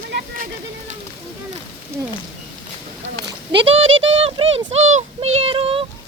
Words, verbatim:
Hmm. Dito, dito yung Prince. Oh, may yero.